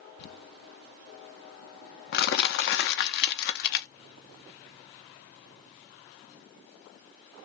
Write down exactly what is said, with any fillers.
(no speech)